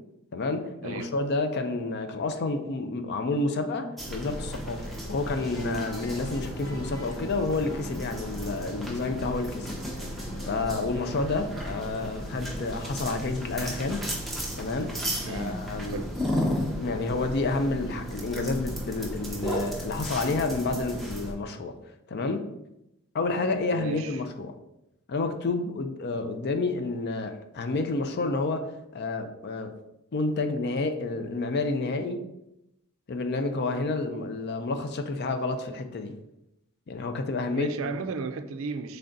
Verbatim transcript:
تمام. المشروع ده كان كان اصلا معمول مسابقه لوزاره الثقافه، هو كان من الناس اللي مشاركين في المسابقه وكده، وهو اللي كسب يعني الديزاين بتاعه هو اللي كسب. والمشروع ده خد حصل على جائزه الآلة خان. تمام. يعني هو دي اهم الانجازات اللي حصل عليها من بعد المشروع. تمام. اول حاجه ايه اهميه المشروع؟ انا مكتوب قدامي ان اهميه المشروع اللي هو منتج نهائي المعماري النهائي البرنامج. هو هنا الملخص شكله في حاجه غلط في الحته دي، يعني هو كاتب اهميه. ماشي، عامه الحته دي مش